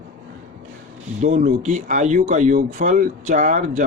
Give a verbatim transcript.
दोनों की आयु का योगफल चार